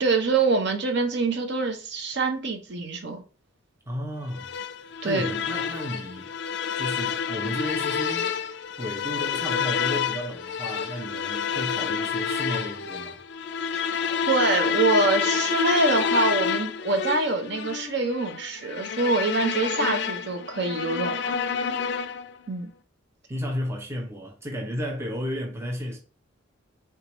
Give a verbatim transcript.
对，所以我们这边自行车都是山地自行车。哦，那你们对，那那你就是我们这边其实纬度跟唱跳都会比较冷的话，那你们会考虑一些室内运动吗？会，我室内的话，我们我家有那个室内游泳池，所以我一般直接下去就可以游泳了。嗯。听上去好羡慕啊，这感觉在北欧有点不太现实。